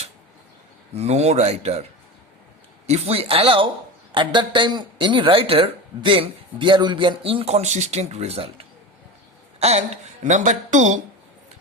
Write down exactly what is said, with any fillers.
no writer. If we allow at that time any writer, then there will be an inconsistent result. And number two,